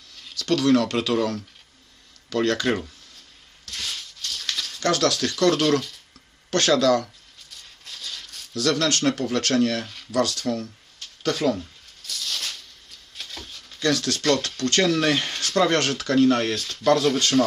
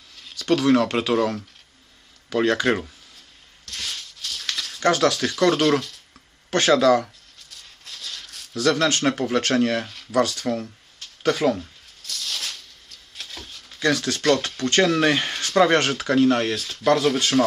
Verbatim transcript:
z podwójną aparaturą poliakrylu. Każda z tych kordur posiada zewnętrzne powleczenie warstwą teflonu. Gęsty splot płócienny sprawia, że tkanina jest bardzo wytrzymała.